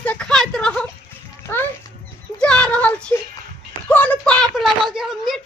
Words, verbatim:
से खात रह जा रहल छी कोन पाप लगल जे हम मीट